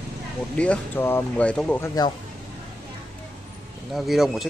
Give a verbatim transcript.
một đĩa cho mười tốc độ khác nhau. Ghi đông của chiếc